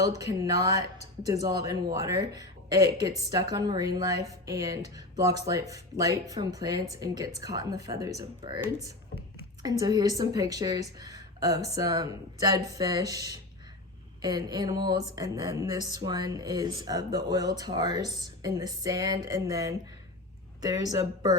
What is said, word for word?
cannot dissolve in water. It gets stuck on marine life and blocks light, light from plants and gets caught in the feathers of birds. And so here's some pictures of some dead fish and animals, and then this one is of the oil tars in the sand, and then there's a bird